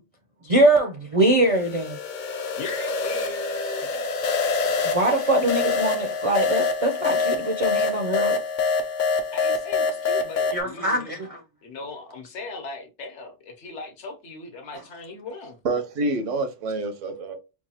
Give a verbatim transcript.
You're weird. You're Why the fuck do niggas want it? Like, that's, that's not cute to put your hands on girls. I ain't saying it's cute, but you're fine. You know, I'm saying, like, damn, if he like choking you, that might turn you on. Bro, see, don't explain yourself, though.